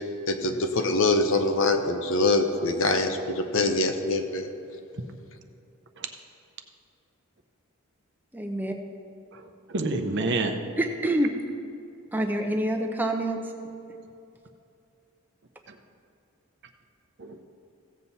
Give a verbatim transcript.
that the, the for the Lord is on the line, and the Lord, the guy has been depending, he has been. Amen. Amen. Are there any other comments?